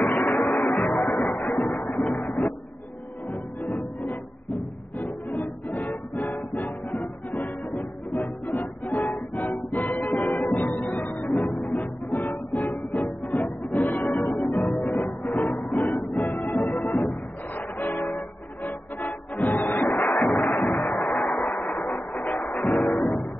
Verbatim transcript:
(no speech)